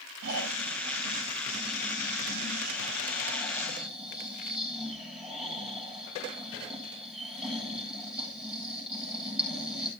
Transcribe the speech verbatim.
(no speech)